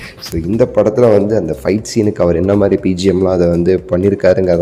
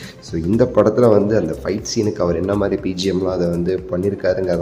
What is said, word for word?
so இந்த படத்தில் வந்து அந்த ஃபைட் சீனுக்கு அவர் என்ன மாதிரி பிஜிஎம்லாம் அதை வந்து பண்ணியிருக்காருங்கிறத